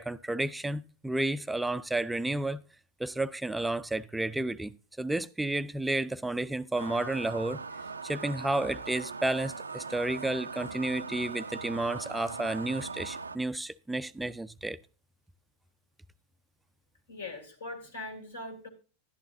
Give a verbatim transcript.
contradiction, grief alongside renewal, disruption alongside creativity. So, this period laid the foundation for modern Lahore, shaping how it is balanced historical continuity with the demands of a new, station, new s- nation nation state. Yes, what stands out to